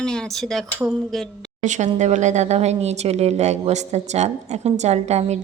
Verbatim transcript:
এখানে আছে দেখো মুগের ডাল। সন্ধ্যাবেলায় দাদাভাই নিয়ে চলে এলো এক বস্তা চাল। এখন চালটা আমি